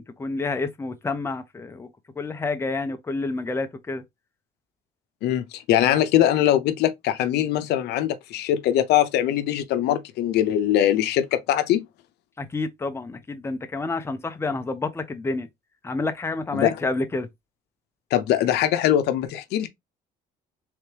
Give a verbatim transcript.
تكون ليها اسم وتسمّع في وك في كل حاجة يعني وكل المجالات وكده. إمم، يعني معنى كده أنا لو جيت لك كعميل مثلًا عندك في الشركة دي، هتعرف تعمل لي digital marketing لل للشركة بتاعتي؟ أكيد طبعًا، أكيد، ده أنت كمان عشان صاحبي أنا هاضبّط لك الدنيا، هاعمل لك حاجة ما اتعملتش ده قبل كده. طب ده ده حاجة حلوة، طب ما تحكي لي.